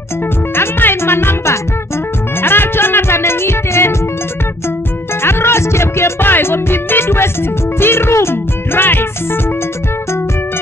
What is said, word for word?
Amma in manamba. Ara Jonathan ngiten. Arroz chepke boy go be Midwest tea room rice.